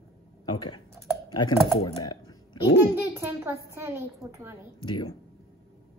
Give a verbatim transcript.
Okay. I can afford that. You Ooh. can do ten plus ten equal twenty. Deal.